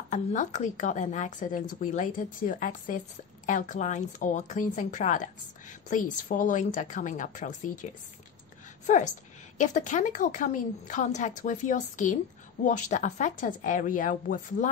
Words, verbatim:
unluckily got an accident related to Exist alkalines or cleansing products, please follow the coming up procedures. First, if the chemical come in contact with your skin, wash the affected area with